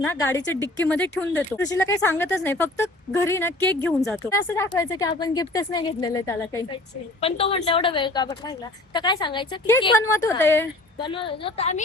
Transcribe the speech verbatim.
ना गाडीच्या डिक्कीमध्ये ठेवून देतो. ऋषीला काही सांगतच नाही, फक्त घरी ना केक घेऊन जातो. असं दाखवायचं की आपण गिफ्टच नाही घेतलेलं त्याला काही. पण तो म्हटलं एवढा वेळ का लागला तर काय सांगायचं, केक बनवत होते बनवत आम्ही